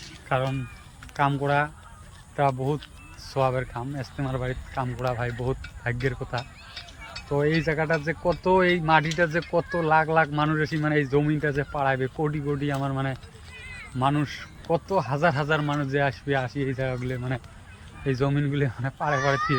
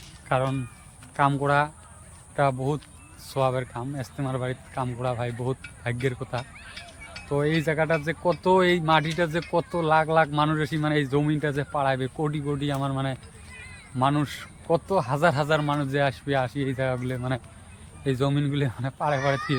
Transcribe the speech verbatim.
কারণ কাম করাটা বহুত স্বভাবের কাম। ইস্তেমার বাড়িতে কাম করা ভাই বহুত ভাগ্যের কথা। তো এই জায়গাটা যে কত, এই মাটিটা যে কত লাখ লাখ মানুষ এসে মানে এই জমিটা যে পাড়াবে, কোটি কোটি আমার মানে মানুষ, কত হাজার হাজার মানুষ যে আসবে আসি এই জায়গাগুলো মানে এই জমিনগুলো মানে পাড়ে পাড়ে